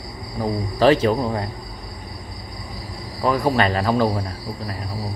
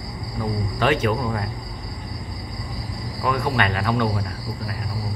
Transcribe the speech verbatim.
Nu tới trưởng luôn này. Có cái khúc này là không nu rồi nè, khúc này là không nu.